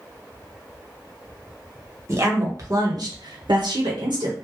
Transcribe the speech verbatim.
The animal plunged. Bathsheba instantly